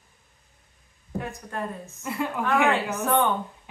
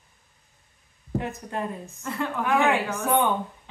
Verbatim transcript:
That's what that is. Okay, so